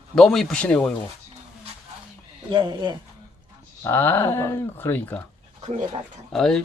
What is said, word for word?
너무 이쁘시네요, 이거. 예, 예. 아, 그러니까. 금메달 탄. 아이.